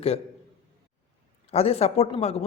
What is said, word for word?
இருக்குது. அதே சப்போர்ட்னு பார்க்கும்போது